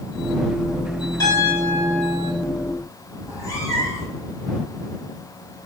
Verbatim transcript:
(no speech)